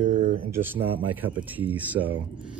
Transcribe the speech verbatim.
and just not my cup of tea. So